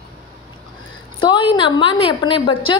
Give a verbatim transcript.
तो इन अम्मा ने अपने बच्चे